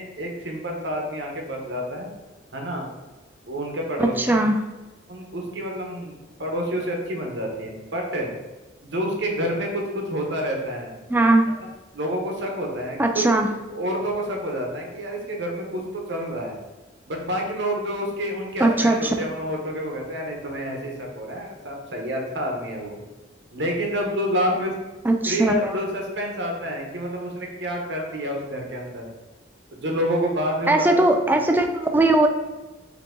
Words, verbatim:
एक सिंपल सा आदमी आके बस जाता है है ना, वो उनके पड़ोसी, अच्छा। उन उसकी मतलब पड़ोसियों से अच्छी बन जाती है, बट जो उसके घर में कुछ कुछ होता रहता है, हाँ। लोगों को शक होता है, अच्छा। औरतों को शक हो जाता है कि यार इसके घर में कुछ तो चल रहा है, बट बाकी लोग जो उसके उनके अच्छा अच्छा औरतों के वो कहते हैं अरे तुम्हें ऐसे ही शक हो रहा है, सब सही है, अच्छा आदमी है वो। लेकिन जब जो लास्ट में अच्छा सस्पेंस आता है कि मतलब उसने क्या कर दिया उस घर के अंदर, जो लोगों को बाद में ऐसे तो ऐसे तो मूवी हो